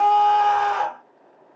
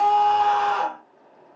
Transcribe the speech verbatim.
(no speech)